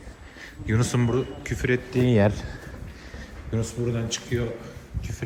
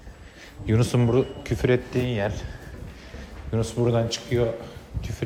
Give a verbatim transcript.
Yunus'un bu küfür ettiği yer. Yunus buradan çıkıyor. Küfür